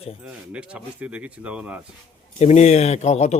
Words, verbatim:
Next ছাব্বিশ থেকে দেখি চিন্তা ভাবনা আছে। এমনি কত